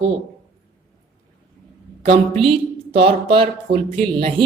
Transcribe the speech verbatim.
को कंप्लीट तौर पर फुलफिल नहीं